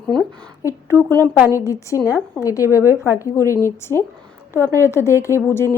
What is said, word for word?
দেখুন একটু করলাম পানি দিচ্ছি না, এটা এভাবে ফাঁকি করে নিচ্ছি। তো আপনারা তো দেখেই বুঝে